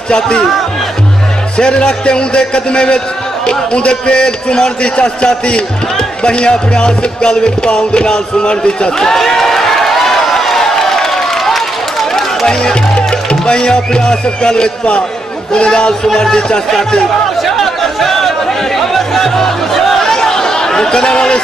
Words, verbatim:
चाहती सिर रखते उनके कदमे उनके पैर चुमन की चस चाहती बही अपने आसिफ गल विच पा उनके नाल सुमन की चस बही अपने आसिफ गल विच पा उनके नाल सुमन की चस चाहती